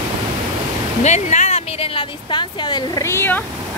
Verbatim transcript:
No es nada, miren la distancia del río